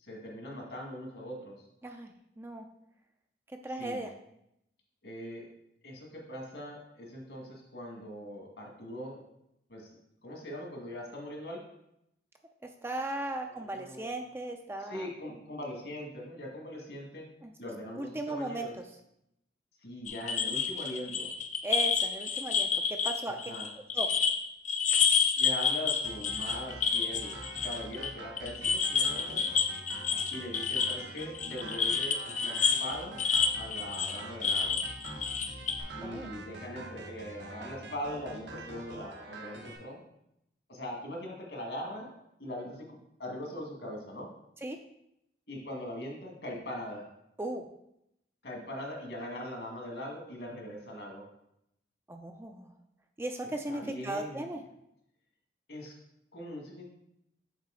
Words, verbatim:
se terminan matando unos a otros. Ay, no, qué Sí. tragedia. Eh, eso que pasa es entonces cuando Arturo, pues, ¿cómo se llama? Cuando ya está muriendo alguien. Está Ah, convaleciente, está sí, con convaleciente, ¿no? Ya convaleciente, en le sus ordenan a los dos últimos caballeros. momentos. Sí, ya en el último aliento. Eso, en el último aliento. ¿Qué pasó? ¿A qué Ajá. pasó? Le habla a su más fiel caballero, que era Percival, si no me recuerdo, y le dice: "¿Sabes qué? Devuelve la espada a la dama del lago". Oh, Y dejan entre eh, agarrar la espada y la avienta así donde la donde la encontró. O sea, tú imagínate que la agarra y la avienta así co arriba sobre su cabeza, ¿no? ¿sí? Y cuando la avienta, cae parada, Uh, cae parada y ya la agarra la dama del lago y la regresa al agua. oh. ¿Y eso qué Está significado bien. tiene? Es como un significado